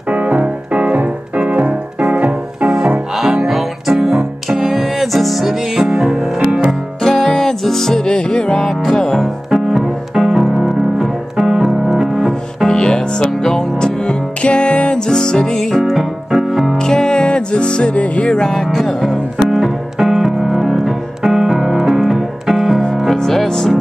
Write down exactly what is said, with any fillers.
I'm going to Kansas City, Kansas City, here I come. Yes, I'm going to Kansas City, Kansas City, here I come. 'Cause there's some